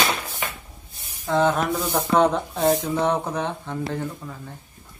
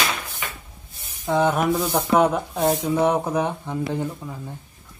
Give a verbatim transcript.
ᱟᱨ ᱦᱟᱸᱰᱮ ᱫᱚ ᱫᱟᱠᱟ ᱫᱟᱜ ᱮ ᱪᱚᱸᱫᱟ ᱟᱠᱟᱫᱟ, ᱦᱟᱸᱰᱮ ᱧᱮᱞᱚᱜ ᱠᱟᱱᱟ ᱦᱟᱱᱮ